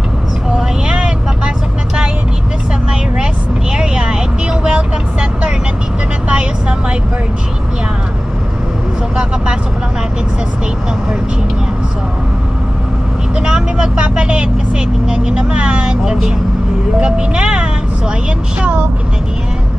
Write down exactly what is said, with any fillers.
So, ayan. Papasok na tayo dito sa my rest area. Ito yung welcome center. Nandito na tayo sa my Virginia. So, kakapasok lang natin sa state ng Virginia. So, dito na kami magpapalit kasi tingnan nyo naman. Gabi, gabi na. So, ayan siya. Kita niya.